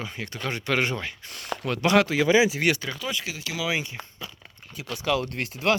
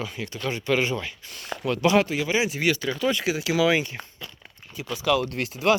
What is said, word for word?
як то кажуть, переживай. От, багато є варіантів, є стрихточки такі маленькі, типу скаут двісті два,